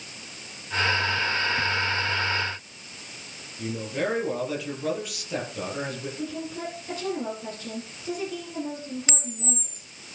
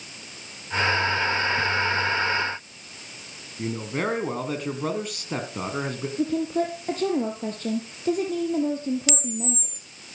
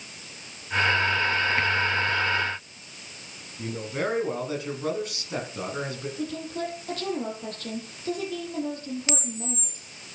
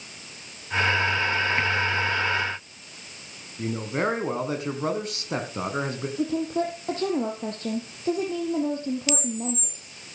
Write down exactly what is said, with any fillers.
You know very well that your brother's stepdaughter has been... We can put a general question. Does it mean the most important Memphis?